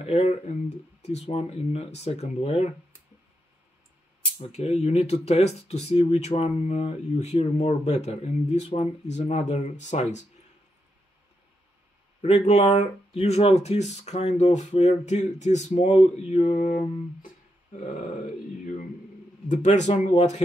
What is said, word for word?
air and this one in second wear. Okay, you need to test to see which one uh, you hear more better, and this one is another size. Regular, usual, this kind of air, this small, you, um, uh, you, the person what